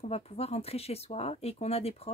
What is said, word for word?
qu'on va pouvoir rentrer chez soi et qu'on a des proches